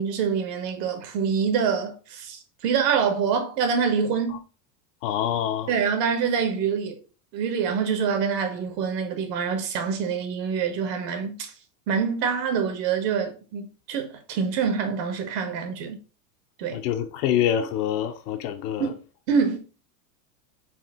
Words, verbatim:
就是里面那个溥仪的溥仪的二老婆要跟他离婚，对，哦，然后当时是在雨里，雨里，然后就说要跟他离婚那个地方，然后就响起那个音乐，就还蛮蛮搭的，我觉得就就挺震撼的，当时看感觉，对。啊就是配乐和和整个